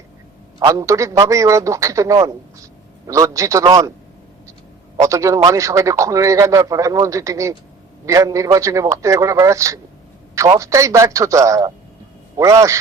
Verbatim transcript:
আন্তরিকভাবেই ওরা দুঃখিত নন, লজ্জিত নন। অতজন মানুষ ওখানে খুন হয়ে গেল, প্রধানমন্ত্রী তিনি বিহার নির্বাচনে বক্তৃতা করে বেড়াচ্ছেন। সবটাই ব্যর্থতা। ওরা